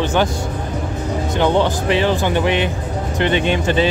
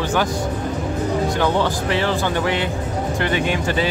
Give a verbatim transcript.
Was this? Seen a lot of spares on the way to the game today.